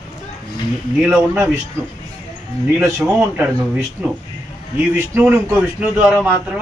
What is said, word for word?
నీలో ఉన్న విష్ణు, నీలో శివం ఉంటాడు, నువ్వు విష్ణు. ఈ విష్ణువుని ఇంకో విష్ణువు ద్వారా మాత్రమే